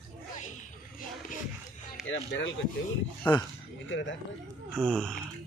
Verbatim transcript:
এরা বেড়াল করতে ভিতরে থাকবে।